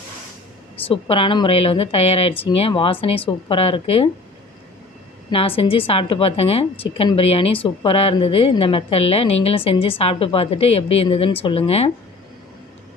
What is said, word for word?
சூப்பரான முறையில் வந்து தயாராகிடுச்சிங்க. வாசனை சூப்பராக இருக்குது. நான் செஞ்சு சாப்பிட்டு பார்த்தேங்க. சிக்கன் பிரியாணி சூப்பராக இருந்தது. இந்த மெத்தடில் நீங்களும் செஞ்சு சாப்பிட்டு பார்த்துட்டு எப்படி இருந்ததுன்னு சொல்லுங்கள்.